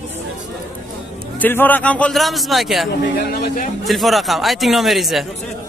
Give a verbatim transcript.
Telefon raqam qoldiramizmi aka? Telefon raqam, ayting nomeringizni.